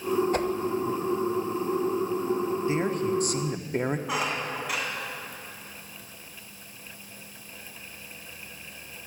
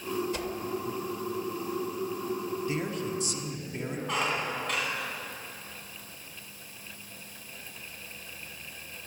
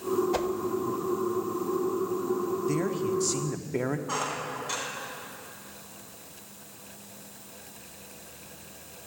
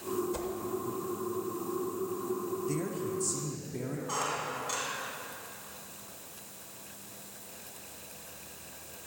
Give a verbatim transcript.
There he had seen the Baron